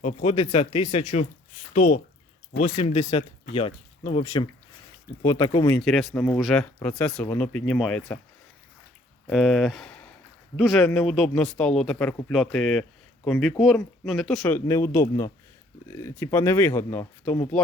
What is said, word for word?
обходиться тисячу сто вісімдесят п'ять. Ну, в общем, по такому інтересному вже процесу воно піднімається. Е, дуже неудобно стало тепер купляти комбікорм. Ну, не то, що неудобно, типа невигодно в тому плані.